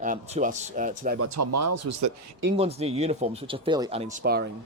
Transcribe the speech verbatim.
um, to us uh, today by Tom Miles was that England's new uniforms, which are fairly uninspiring